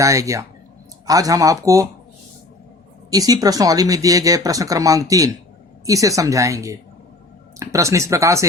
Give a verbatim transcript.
बताया गया। आज हम आपको इसी प्रश्नावली में दिए गए प्रश्न क्रमांक तीन इसे समझाएंगे। प्रश्न इस प्रकार से